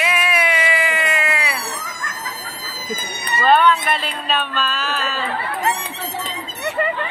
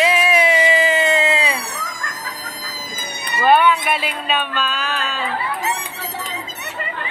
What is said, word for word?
Eh! Wow, ang galing naman.